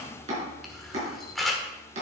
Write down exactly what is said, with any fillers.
(no speech)